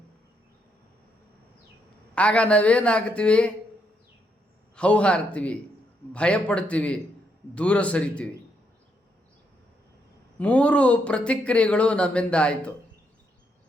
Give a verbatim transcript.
ಆಗ ನಾವೇನಾಗ್ತೀವಿ? ಹೌಹಾರ್ತೀವಿ, ಭಯಪಡ್ತೀವಿ, ದೂರ ಸರಿತೀವಿ. ಮೂರು ಪ್ರತಿಕ್ರಿಯೆಗಳು ನಮ್ಮಿಂದ ಆಯಿತು.